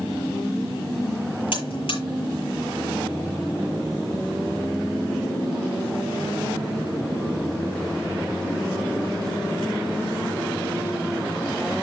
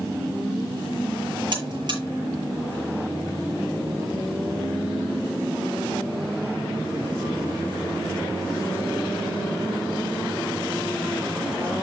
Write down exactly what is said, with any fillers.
(no speech)